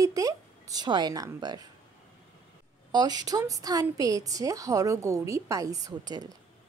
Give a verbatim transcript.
ছয় নাম্বার। অষ্টম স্থান পেয়েছে হরগৌরী পাইস হোটেল।